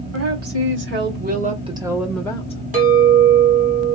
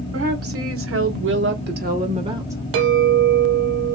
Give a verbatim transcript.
Perhaps he's held Will up to tell them about.